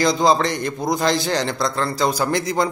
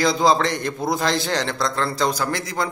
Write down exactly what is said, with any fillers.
હતું આપણે એ પૂરું થાય છે અને પ્રકરણ ચૌદ સમિતિ પણ